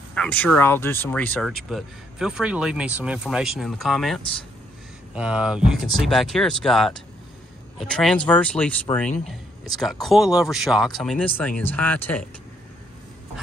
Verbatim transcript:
I'm sure I'll do some research, but feel free to leave me some information in the comments. Uh, you can see back here, it's got a transverse leaf spring. It's got coilover shocks. I mean, this thing is high tech.